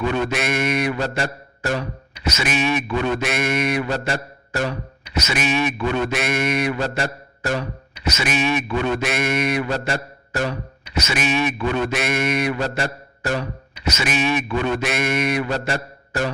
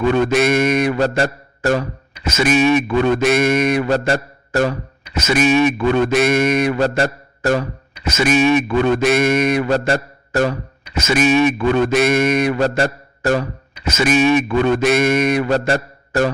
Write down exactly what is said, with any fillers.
Gurudev Datta, Shri Gurudev Datta, Shri Gurudev Datta, Shri Gurudev Datta, Shri Gurudev Datta, Shri Gurudev Datta.